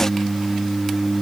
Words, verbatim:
(no speech)